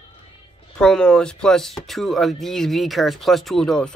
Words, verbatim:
promos plus two of these V cards plus two of those.